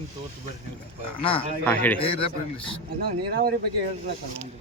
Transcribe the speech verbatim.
ನೀರಾವರಿ ಬಗ್ಗೆ ಹೇಳ್ಬೇಕಲ್ಲ.